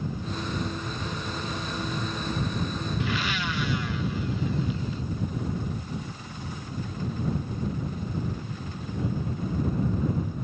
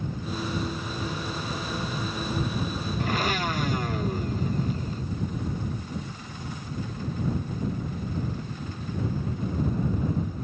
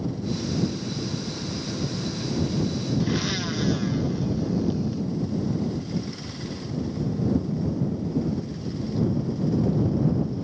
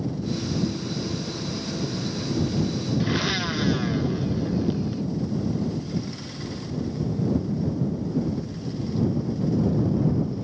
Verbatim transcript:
(no speech)